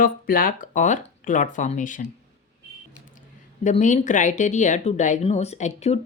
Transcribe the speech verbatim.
of plaque or clot formation. The main criteria to diagnose acute